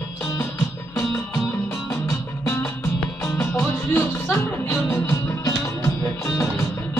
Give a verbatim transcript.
Avuçluyor tutsana diyor mu?